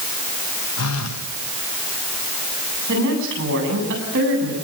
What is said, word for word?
The next morning, a third